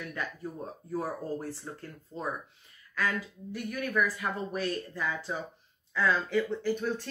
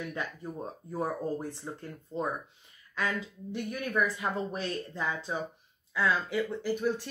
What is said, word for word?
that you are, you are always looking for. And the universe have a way that uh, um, it, it will teach